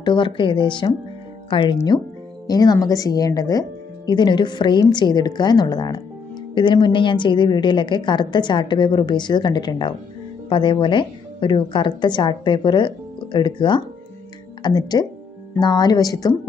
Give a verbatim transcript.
Cut work ഏകദേശം കഴിഞ്ഞു. ഇനി നമുക്ക് ചെയ്യേണ്ടത് ഇതിനൊരു ഫ്രെയിം ചെയ്തെടുക്കുക എന്നുള്ളതാണ്. ഇതിനു മുന്നേ ഞാൻ ചെയ്ത വീഡിയോയിലൊക്കെ കറുത്ത ചാർട്ട് പേപ്പർ ഉപയോഗിച്ചത് കണ്ടിട്ടുണ്ടാവും. അപ്പോൾ അതേപോലെ ഒരു കറുത്ത ചാർട്ട് പേപ്പർ എടുക്കുക. എന്നിട്ട് നാല് വശത്തും